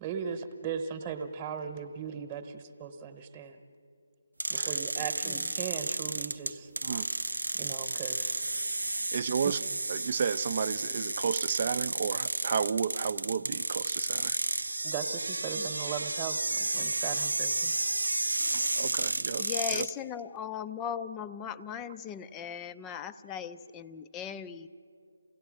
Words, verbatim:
Maybe there's there's some type of power in your beauty that you're supposed to understand before you actually can truly just, mm. you know, because... Is yours, you said somebody's, is it close to Saturn, or how would how it would be close to Saturn? That's what she said, it's in the eleventh house when Saturn's there too. Okay, yep. Yeah, yep. It's in a, um, well, my, my, mine's in, uh, my Aphrodite is in Aries.